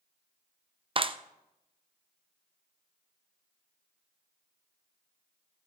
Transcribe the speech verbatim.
(no speech)